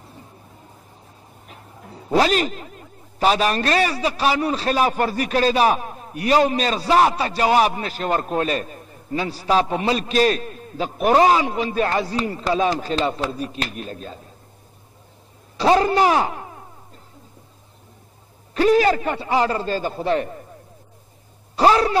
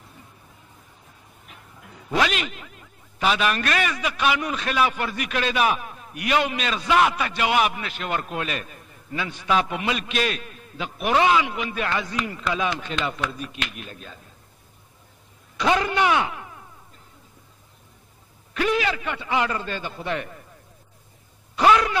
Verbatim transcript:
ولی تا د انګریز د قانون خلاف ورزي کړې ده یو مرزا ته جواب نشي ورکولی نن ستا په ملک کې د قرآن غوندې عظیم کلام خلاف ورزي کېږي لګیا دی کرنا کلیئر کٹ آرڈر دے دا خدای کرنا